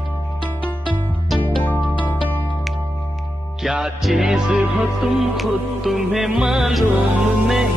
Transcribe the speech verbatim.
क्या चीज हो तुम खुद तुम्हें मालूम नहीं।